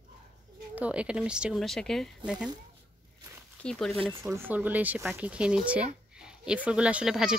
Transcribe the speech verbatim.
তো এখানে মিষ্টি কুমড়া শাকের দেখেন কি পরিমাণে ফুল, ফুলগুলো এসে পাখি খেয়ে নিচ্ছে। এই ফুলগুলো আসলে ভাজি